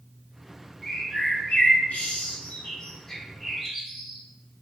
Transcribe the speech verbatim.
(no speech)